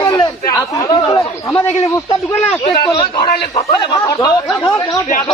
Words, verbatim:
আমাদের এখানে বস্তা ঢুকে না চেক করলেন